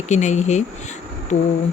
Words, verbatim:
की नहीं है। तो